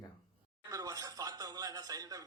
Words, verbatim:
பார்த்தவங்க எல்லாம் சைலண்டா